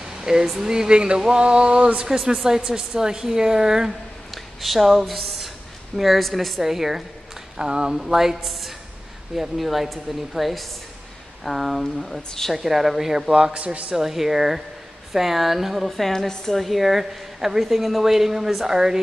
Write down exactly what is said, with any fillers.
is leaving the walls. Christmas lights are still here. Shelves, mirror's gonna stay here. Um, lights, we have new lights at the new place. Um, let's check it out over here. Blocks are still here. Fan, little fan is still here. Everything in the waiting room is already